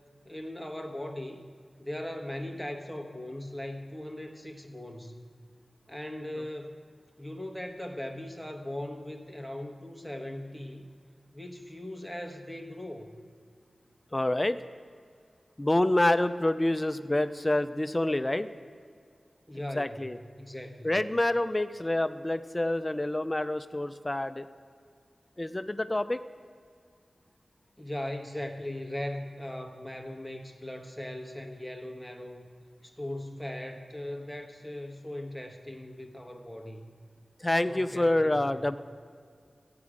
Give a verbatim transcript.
In our body, there are many types of bones, like two hundred six bones. And uh, you know that the babies are born with around two hundred seventy, which fuse as they grow. All right. Bone marrow produces blood cells. This only, right? Yeah, yeah, Exactly. exactly. Red marrow makes red blood cells, and yellow marrow stores fat. Is that the topic? Yeah, exactly. Red uh, marrow makes blood cells, and yellow marrow stores fat. Uh, that's uh, so interesting with our body. Thank you Okay, for thank uh, you. the